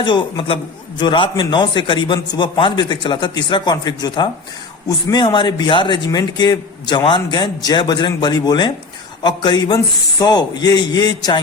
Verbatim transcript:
जो मतलब जो रात में नौ से करीबन सुबह पांच बजे तक चला था, तीसरा कॉन्फ्लिक्ट जो था, उसमें हमारे बिहार रेजिमेंट के जवान गए, जय बजरंग बली बोले, और करीबन सौ ये ये